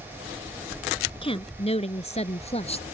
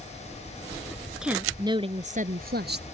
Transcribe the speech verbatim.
Kemp, noting the sudden flush